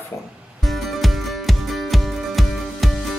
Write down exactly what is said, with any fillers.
phone.